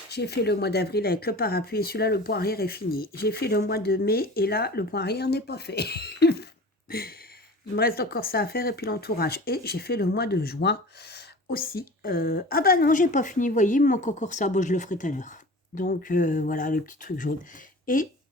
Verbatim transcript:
J'ai fait le mois d'avril avec le parapluie et celui-là, le point arrière est fini. J'ai fait le mois de mai et là, le point arrière n'est pas fait. Il me reste encore ça à faire et puis l'entourage. Et j'ai fait le mois de juin aussi. Euh, ah bah non, j'ai pas fini. Vous voyez, il me manque encore ça. Bon, je le ferai tout à l'heure. Donc euh, voilà, les petits trucs jaunes. Et